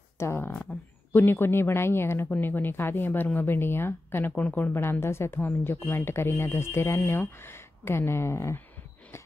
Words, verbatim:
तो कुन्नी कुन्नी बनाइयां कन्नै कुन्नी कुन्नी खादियां बरूंगा भिंडियां कन्नै कुण कुण बनांदा से थोआ मिंजो कमेंट करीने दसदे रहने हो कन्नै